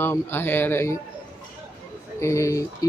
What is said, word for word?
Um, I had a a